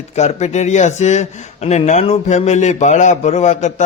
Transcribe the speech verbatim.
carpet area છે અને નાનું ફેમિલી ભાડા ભરવા કરતા